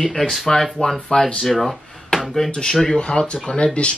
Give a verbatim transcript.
X five one five zero. I'm going to show you how to connect this